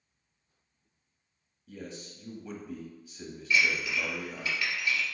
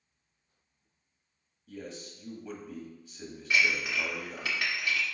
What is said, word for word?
Yes, you would be, said Miss Berengaria.